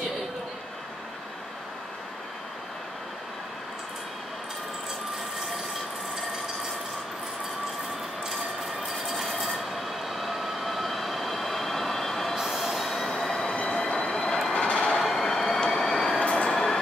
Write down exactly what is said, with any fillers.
(no speech)